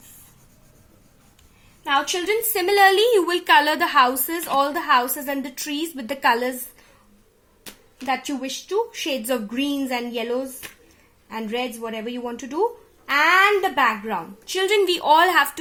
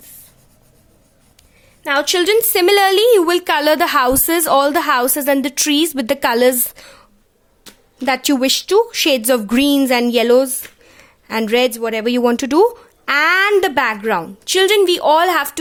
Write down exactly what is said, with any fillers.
Now children, similarly you will color the houses, all the houses and the trees with the colors that you wish to, shades of greens and yellows and reds, whatever you want to do, and the background. Children, we all have to